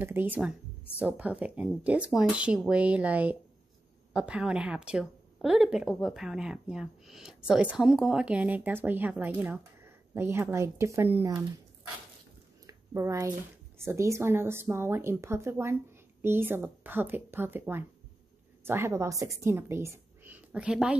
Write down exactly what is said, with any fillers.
Look at these one, so perfect. And this one, she weigh like a pound and a half too, a little bit over a pound and a half. Yeah, so it's homegrown organic. That's why you have like, you know, like you have like different um variety. So these one are the small one, imperfect one. These are the perfect perfect one. So I have about sixteen of these. Okay, bye.